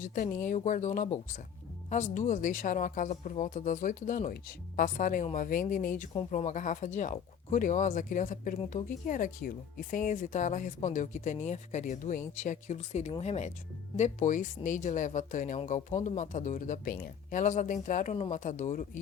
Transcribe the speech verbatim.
de Taninha e o guardou na bolsa. As duas deixaram a casa por volta das oito da noite. Passaram em uma venda e Neide comprou uma garrafa de álcool. Curiosa, a criança perguntou o que era aquilo, e sem hesitar ela respondeu que Taninha ficaria doente e aquilo seria um remédio. Depois, Neide leva a Tânia a um galpão do matadouro da Penha. Elas adentraram no matadouro e